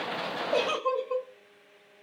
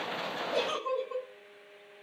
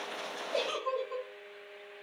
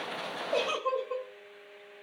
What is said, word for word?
(no speech)